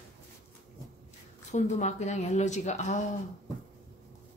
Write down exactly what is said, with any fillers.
손도 막 그냥 엘러지가 아